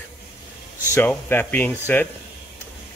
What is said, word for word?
So, that being said,